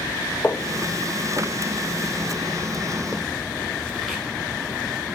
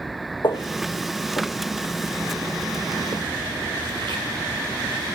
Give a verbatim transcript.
(no speech)